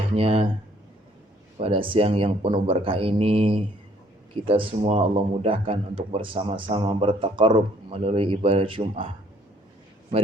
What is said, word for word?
pada siang yang penuh berkah ini kita semua Allah mudahkan untuk bersama-sama bertaqarrub melalui ibadah Jum'ah.